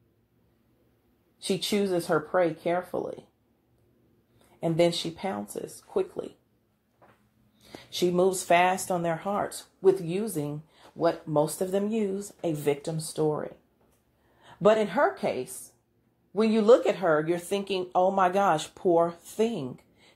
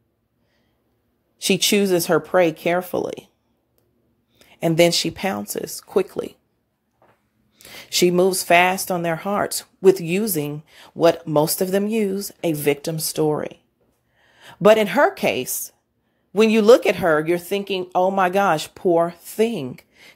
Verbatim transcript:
She chooses her prey carefully, and then she pounces quickly. She moves fast on their hearts with using what most of them use, a victim story. But in her case, when you look at her, you're thinking, oh my gosh, poor thing.